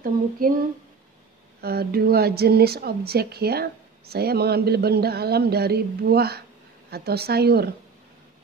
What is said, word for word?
Mungkin uh, dua jenis objek ya. Saya mengambil benda alam dari buah atau sayur.